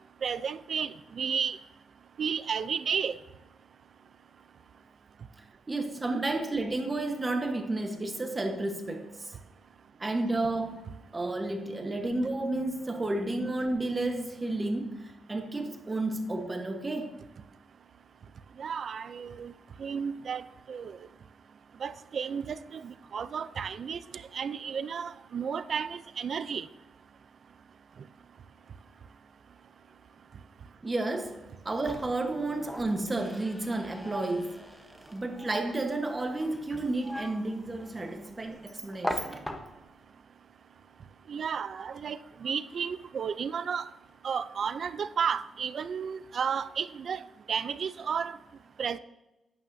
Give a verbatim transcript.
present pain we feel every day. Yes, sometimes letting go is not a weakness, it's a self respect. And uh, uh, let, letting go means holding on delays healing and keeps wounds open, okay? Yeah, I think that, uh, but staying just because of time waste and even uh, more time is energy. Yes, our heart wants answer, reason, applause. But life doesn't always give neat endings or satisfying explanation. Yeah, like we think holding on a uh, honor the past, even uh, if the damages or present.